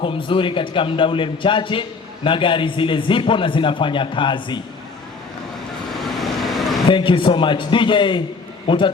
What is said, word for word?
mzuri katika muda ule mchache, na gari zile zipo na zinafanya kazi. Thank you so much D J.